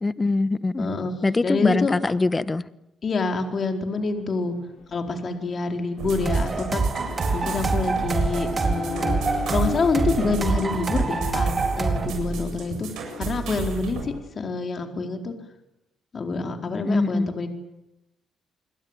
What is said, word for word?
Mhm mhm. Heeh, Berarti dan itu ini bareng tuh Kakak juga tuh? iya, aku yang temenin tuh, kalau pas lagi hari libur ya, atau kan mungkin aku lagi, eee, kalau nggak salah waktu itu juga di hari libur deh, pas, eee, kunjungan dokternya itu, karena aku yang nemenin sih, se yang aku inget tuh, eee, apa namanya, Mmm aku yang mhm. temenin